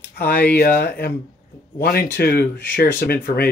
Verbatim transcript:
I uh, am wanting to share some information